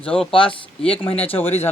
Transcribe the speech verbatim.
जवळपास एक महिन्याच्या वरी झाला.